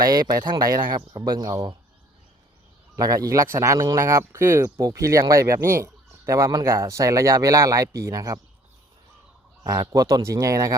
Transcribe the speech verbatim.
ไตไปทั้งใดนะครับกับเบิ้งเอาแล้วก็อีกลักษณะหนึ่งนะครับคือปลูกพี่เลี้ยงไว้แบบนี้แต่ว่ามันก็ใส่ระยะเวลาหลายปีนะครับอ่ากลัวต้นสิใหญ่นะครับ